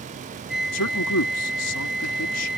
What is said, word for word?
Certain groups sought the hitch